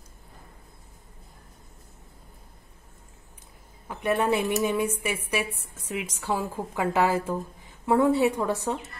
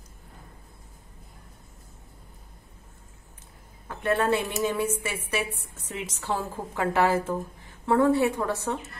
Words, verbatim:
आपल्याला नेहमी नेहमीच तेच तेच स्वीट्स खाऊन खूप कंटाळा येतो, म्हणून हे थोडंसं